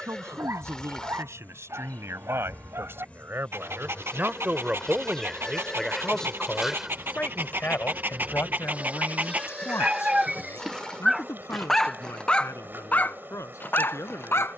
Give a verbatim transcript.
killed hundreds of little fish in a stream nearby, bursting their air bladder, knocked over a bowling alley like a house of cards, frightened cattle, and brought down rain torrents. Not that the pilots would mind paddling on the water for us, but the other men